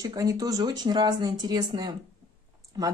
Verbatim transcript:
Они тоже очень разные, интересные